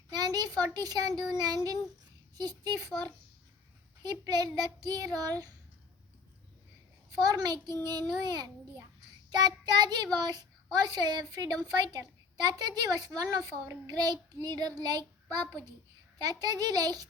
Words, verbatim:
nineteen forty-seven to nineteen sixty-four, he played the key role for making a new India. Chachaji was also a freedom fighter. Chachaji was one of our great leaders like Bapuji. Chachaji likes